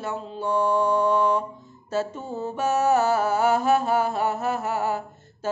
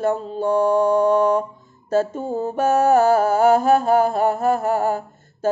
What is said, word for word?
Allah. Tatuba